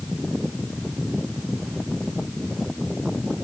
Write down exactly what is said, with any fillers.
(no speech)